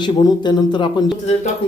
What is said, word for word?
बनवू त्यानंतर आपण टाकून